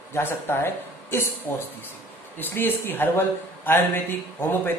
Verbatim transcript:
जा सकता है इस औषधि से। इसलिए इसकी हर्बल, आयुर्वेदिक, होम्योपैथिक